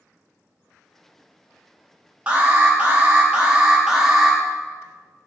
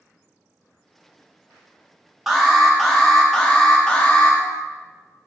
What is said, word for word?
(no speech)